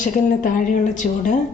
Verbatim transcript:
പ്രേക്ഷകന് താഴെയുള്ള ചൂട്